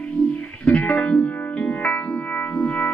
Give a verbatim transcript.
(no speech)